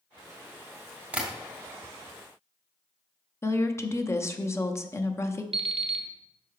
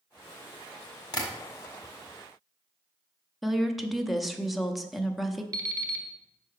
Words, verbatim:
Failure to do this results in a breathy